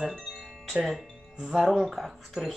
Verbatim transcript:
Czy w warunkach, w których